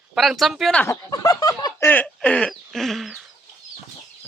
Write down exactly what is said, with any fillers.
Parang champion ah.